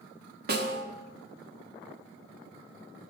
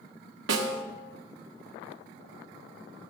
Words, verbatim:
(no speech)